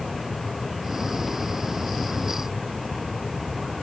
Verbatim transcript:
(no speech)